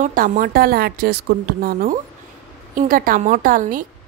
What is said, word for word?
టమాటాలు యాడ్ చేసుకుంటున్నాను. ఇంకా టమాటాలని